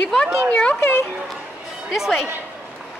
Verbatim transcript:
Keep walking, you're okay. This way.